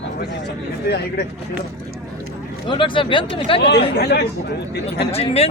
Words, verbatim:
इकडे